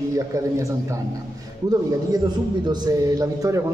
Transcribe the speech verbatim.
di Accademia Sant'Anna. Ludovica, ti chiedo subito se la vittoria con